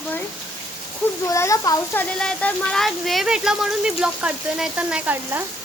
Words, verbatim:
पण खूप जोराचा पाऊस आलेला आहे तर मला वेळ भेटला म्हणून मी ब्लॉग काढतोय, नाहीतर नाही काढला.